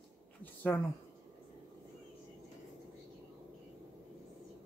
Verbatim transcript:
il sano.